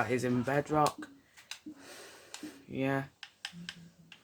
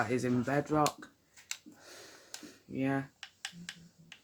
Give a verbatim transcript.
is in Bedrock. Yeah.